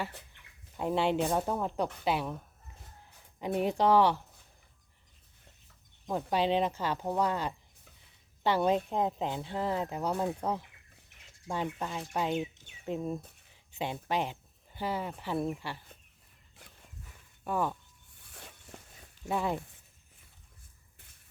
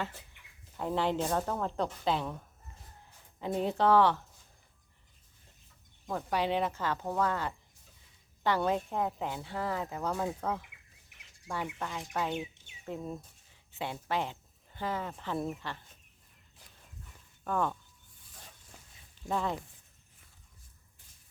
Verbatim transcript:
ภายในเดี๋ยวเราต้องมาตกแต่งอันนี้ก็หมดไปในราคาเพราะว่าตั้งไว้แค่แสนห้าแต่ว่ามันก็บานปลายไปเป็นแสนแปดห้าพันค่ะก็ได้